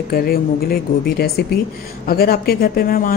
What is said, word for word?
कर रहे हो मुगले गोभी रेसिपी। अगर आपके घर पे मेहमान